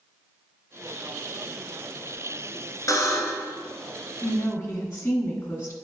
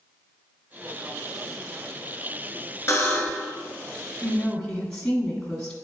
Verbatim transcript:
You know, he had seen me close